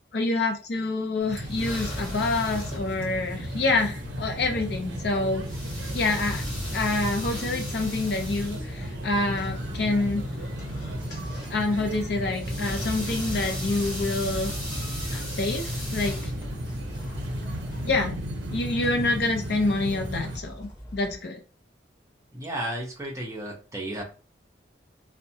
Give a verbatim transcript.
or you have to use a bus, or yeah, or everything. So yeah, uh, uh, hotel is something that you uh, can, um, how do you say, like uh, something that you will save, like yeah, you you're not gonna spend money on that, so that's good. Yeah, it's great that you that you have